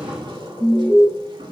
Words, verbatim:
(no speech)